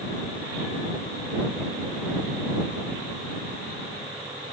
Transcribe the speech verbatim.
(no speech)